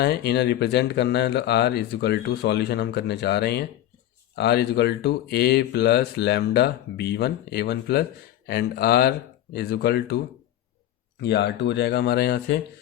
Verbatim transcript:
है, इन्हें रिप्रेजेंट करना है, मतलब are is equal to solution हम करने चाह रहे हैं, are is equal to A plus lambda B one A one plus and are is equal to ये आर टू हो जाएगा हमारा यहाँ से